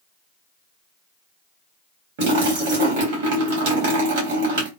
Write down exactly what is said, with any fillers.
(no speech)